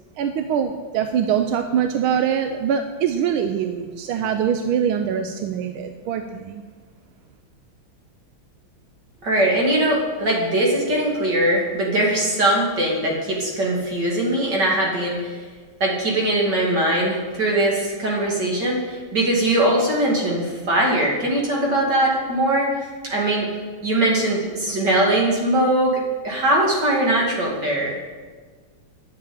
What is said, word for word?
And people definitely don't talk much about it, but it's really huge. Cerrado is really underestimated. Poor thing. All right, and you know, like this is getting clearer, but there's something that keeps confusing me, and I have been like keeping it in my mind through this conversation because you also mentioned fire. Can you talk about that more? I mean, you mentioned smelling smoke. How is fire natural there?